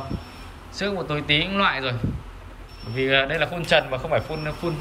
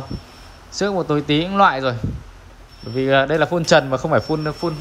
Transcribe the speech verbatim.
Trước một tối tí cũng loại rồi. Bởi vì đây là phun trần mà không phải phun phun